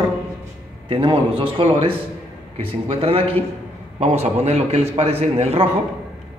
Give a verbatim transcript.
Tenemos los dos colores que se encuentran aquí. Vamos a poner lo que les parece en el rojo.